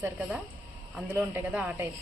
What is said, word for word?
సరే కదా, అందులో ఉంటాయి కదా ఆ టైప్.